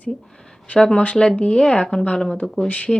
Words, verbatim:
সব মশলা দিয়ে এখন ভালো মতো কষিয়ে